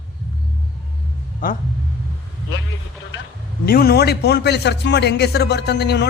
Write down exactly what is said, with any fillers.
ನೀವು ನೋಡಿ phone ಪೇಲಿ search ಮಾಡಿ ಹೆಂಗೆ ಹೆಸರು ಬರ್ತಂದ್ರೆ ನೀವು